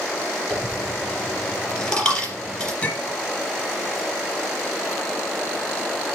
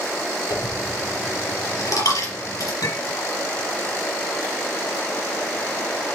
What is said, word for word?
(no speech)